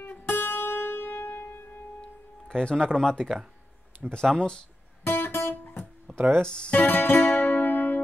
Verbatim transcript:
Ok, es una cromática. Empezamos. Otra vez.